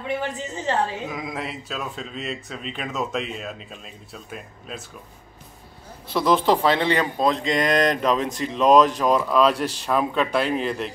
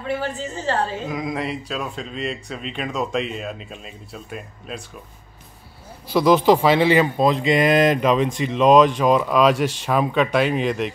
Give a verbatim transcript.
अपनी मर्जी से जा रहे हैं। नहीं चलो फिर भी एक से वीकेंड तो होता ही है यार, निकलने के लिए चलते हैं, लेट्स गो। सो दोस्तों फाइनली हम पहुंच गए हैं डा विंसी लॉज और आज शाम का टाइम ये देखिए।